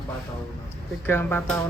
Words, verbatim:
Bata ko na. Ikaw ang bata ko